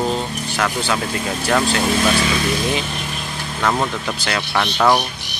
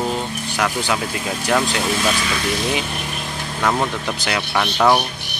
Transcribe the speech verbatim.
satu sampai tiga jam saya umbar seperti ini, namun tetap saya pantau